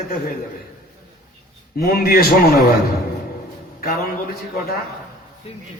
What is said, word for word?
হয়ে যাবে। মন দিয়ে শোনো না ভাই, কারণ বলেছি কটা?